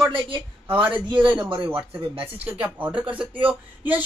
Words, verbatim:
लेके हमारे दिए गए नंबर पे व्हाट्सएप पे मैसेज करके आप ऑर्डर कर सकते हो या